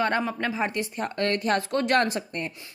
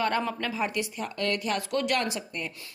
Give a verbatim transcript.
और हम अपने भारतीय इतिहास को जान सकते हैं।